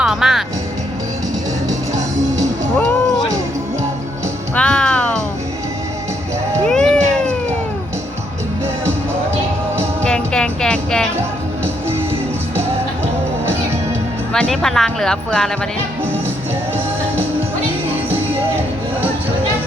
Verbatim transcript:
หอมมากว้าวแกงแกงแกงแกงวันนี้พลังเหลือเฟืออะไรวันนี้